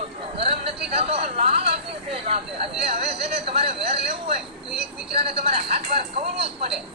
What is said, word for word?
ગરમ નથી થતો એટલે હવે છે ને તમારે વેર લેવું હોય તો એક દીકરાને તમારે હાથ વાર ખવડવું જ પડે.